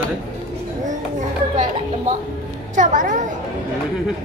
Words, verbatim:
Đấy. Ừ, đặt bọ. Chào bạn ơi.